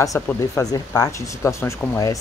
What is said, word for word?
a poder fazer parte de situações como essa.